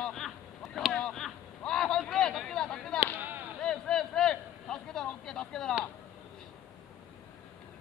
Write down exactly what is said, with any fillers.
아, 다섯 개, 다섯 개다, 다섯 개다. 세이브, 세이브, 세이브. 다섯 개다, 오케이, 다섯 개다.